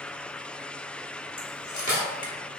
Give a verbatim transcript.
(no speech)